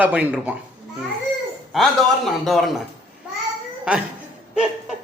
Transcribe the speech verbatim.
பண்ணிட்டு இருப்பான். ஆ இந்த வரேண்ணா இந்த வரேண்ணா